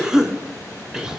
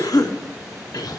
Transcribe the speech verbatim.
(no speech)